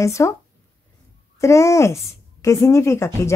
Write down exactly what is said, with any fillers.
Eso. Tres. ¿Qué significa? Que ya